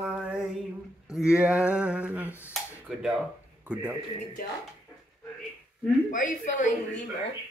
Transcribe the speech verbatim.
Yes. Good dog. Good dog. Good dog. Hmm? Why are you following Lemur?